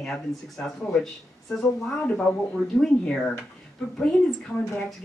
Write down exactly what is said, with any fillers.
have been successful, which says a lot about what we're doing here. But Brandon's coming back to